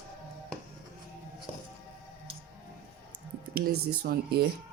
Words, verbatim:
Lace this one here.